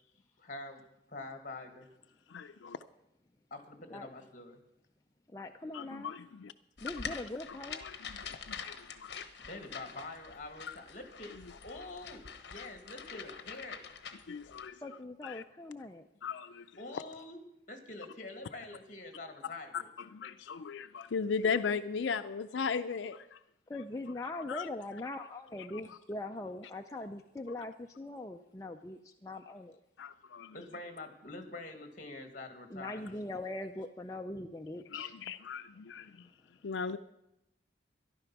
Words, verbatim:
Her, her vibe. I'm gonna put that like, on my story. Like, come on now. This get a good post. Baby, about viral hours. Let's get you. Oh, yes, let's get it here. Fuck you, say, come on. Oh, let's get a tear. Let's bring little tears out of retirement. Cause did they bring me out of retirement? Cause bitch, now I'm ready. Like now I'm on it, bitch. Yeah, hoe. I try to be civilized with you hoes. No, bitch. Now I'm on it. Let's bring my let's bring little tears out of retirement. Now you getting your ass whooped for no reason, bitch. Now.